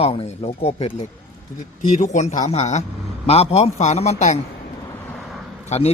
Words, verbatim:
นอกนี่โลโก้เพจเหล็กที่ทุกคนถามหามาพร้อมฝาน้ำมันแต่งคันนี้